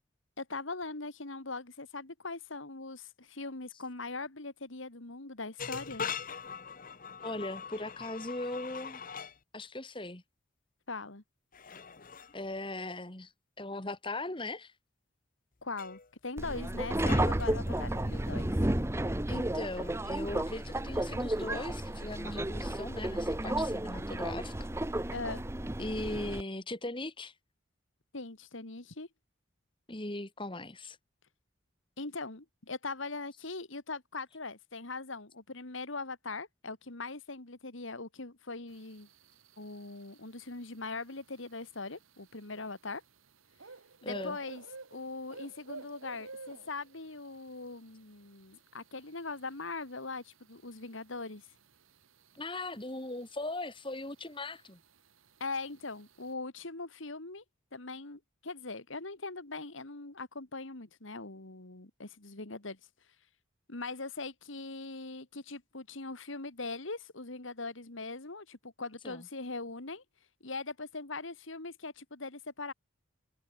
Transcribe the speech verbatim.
Eu tava lendo aqui num blog, você sabe quais são os filmes com maior bilheteria do mundo da história? Olha, por acaso eu acho que eu sei. Fala. É, é o Avatar, né? Qual? Que tem dois, né? Se eu não me engano, Avatar teve dois. Então, eu acredito que tenha sido os dois que fizeram uma revolução, né, nessa parte cinematográfica. Ah, E Titanic. sim, Titanic. E qual mais? Então, eu tava olhando aqui e o top quatro é, você tem razão. O primeiro, o Avatar, é o que mais tem bilheteria, o que foi o- um dos filmes de maior bilheteria da história, o primeiro Avatar. Ah, Depois, o, em segundo lugar, você sabe o hum, aquele negócio da Marvel lá, tipo, do- os Vingadores? Ah, do foi, foi o Ultimato. É, então, o último filme também, quer dizer, eu não entendo bem, eu não acompanho muito, né, o esse dos Vingadores. Mas eu sei que que tipo tinha o filme deles, os Vingadores mesmo, tipo, quando todos Isso. se reúnem, e aí depois tem vários filmes que é tipo deles separados.